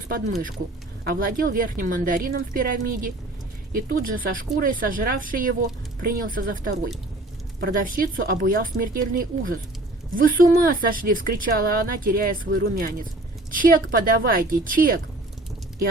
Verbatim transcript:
под мышку, овладел верхним мандарином в пирамиде и тут же со шкурой, сожравший его, принялся за второй. Продавщицу обуял смертельный ужас. «Вы с ума сошли!» — вскричала она, теряя свой румянец. «Чек подавайте, чек!»